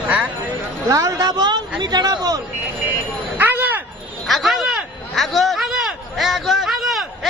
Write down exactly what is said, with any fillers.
লালটা বল, মিঠাটা বল। আগুন আগুন আগুন আগুন আগুন